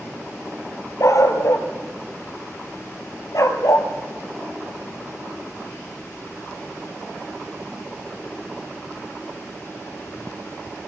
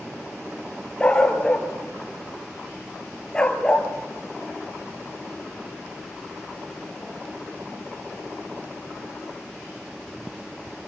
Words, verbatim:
(no speech)